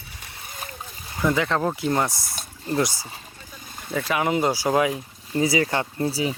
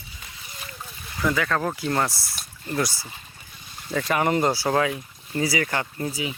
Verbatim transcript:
দেখাবো কি মাছ ধরছি। একটা আনন্দ, সবাই নিজের খাত নিজে